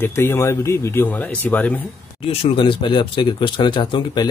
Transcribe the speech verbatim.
देखते ही हमारा video video हमारा इसी बारे में है। वीडियो शुरू करने से पहले आपसे एक रिक्वेस्ट करना चाहता हूँ कि पहले